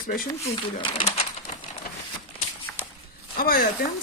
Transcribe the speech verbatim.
Expression proof हो जाता है। अब आ जाते हैं हम